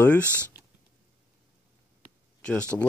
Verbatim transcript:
loose just a little.